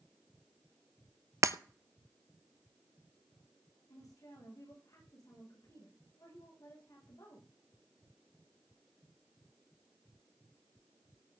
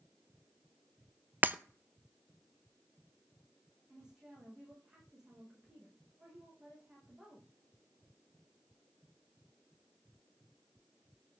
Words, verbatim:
In Australia, we will practice our Uncle Peter, or he won't let us have the boat.